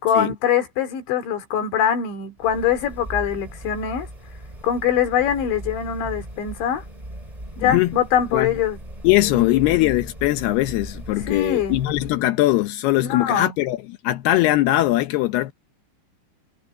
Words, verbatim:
Con Sí, tres pesitos los compran y cuando es época de elecciones, con que les vayan y les lleven una despensa, ya, ujú, votan por igual. ellos. Y eso, y Y media de expensa a veces, porque, y sí, no les toca a todos, solo es como que, ah, no. pero a tal le han dado, hay que votar